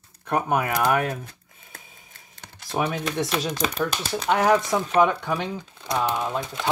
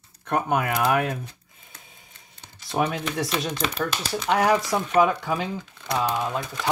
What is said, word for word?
caught my eye, and so I made the decision to purchase it. I have some product coming, uh, like the top